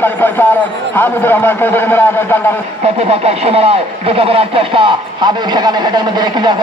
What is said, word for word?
পরিচালক হামিদুর রহমান চৌধুরী মুরাদের দণ্ডার প্রতিপক্ষের সীমানায় ঢুকে পড়ার চেষ্টা। হাবিব সেখানে হেডের মধ্যে রেখে